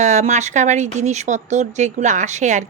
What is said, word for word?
মাসকাবাড়ি জিনিসপত্র যেগুলো আসে আর